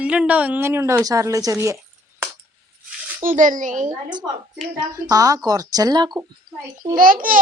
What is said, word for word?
കല്ലുണ്ടാവും എങ്ങനെയുണ്ടാവും ചാറില് ചെറിയ ആ കൊറച്ചെല്ലാക്കും